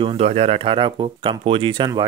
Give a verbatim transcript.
जून दो हज़ार अठारह को कंपोजिशन